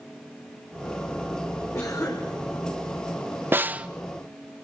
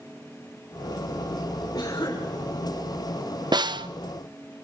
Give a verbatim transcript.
(no speech)